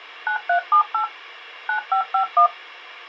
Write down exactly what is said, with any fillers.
(no speech)